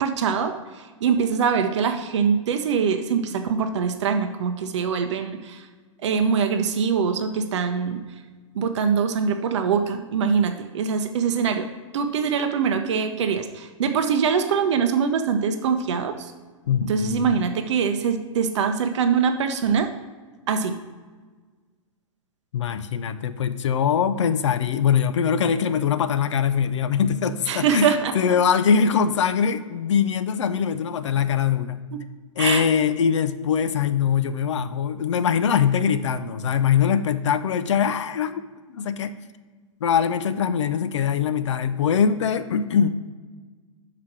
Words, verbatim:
parchado y empiezas a ver que la gente se, se empieza a comportar extraña, como que se vuelven eh, muy agresivos o que están botando sangre por la boca. Imagínate ese, ese escenario. ¿Tú qué sería lo primero que querías? De por sí ya los colombianos somos bastante desconfiados, entonces imagínate que se te está acercando una persona así. Imagínate, pues yo pensaría, bueno, yo lo primero que haría es que le meto una patada en la cara, definitivamente. O sea, si veo a alguien con sangre viniéndose a mí, le meto una patada en la cara de una. Eh, y después, ay no, yo me bajo. Me imagino a la gente gritando, o sea, me imagino el espectáculo del Chávez, ay, va, no sé qué. Probablemente el Transmilenio se quede ahí en la mitad del puente.